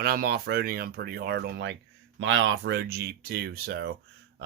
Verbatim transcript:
when I'm off-roading, I'm pretty hard on, like, my off-road Jeep, too. So,